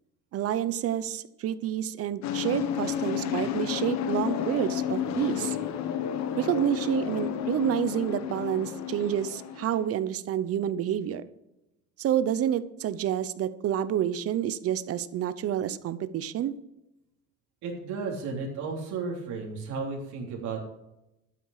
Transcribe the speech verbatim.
Alliances, treaties, and shared customs quietly shape long periods of peace. Recognizing, I mean, recognizing that balance changes how we understand human behavior. So, doesn't it suggest that collaboration is just as natural as competition? It does, and it also reframes how we think about